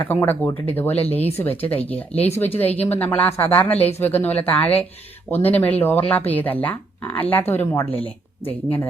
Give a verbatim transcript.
അടക്കം കൂടെ കൂട്ടിയിട്ട് ഇതുപോലെ ലേസ് വെച്ച് തയ്ക്കുക. ലേസ് വെച്ച് തയ്ക്കുമ്പോൾ നമ്മൾ ആ സാധാരണ ലേസ് വെക്കുന്ന പോലെ താഴെ ഒന്നിന് മേളിൽ ഓവർലാപ്പ് ചെയ്തല്ല, അല്ലാത്ത ഒരു മോഡലില്ലേ ഇതേ ഇങ്ങനെ